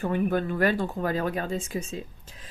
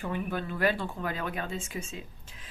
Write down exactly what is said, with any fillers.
pour une bonne nouvelle, donc on va aller regarder ce que c'est.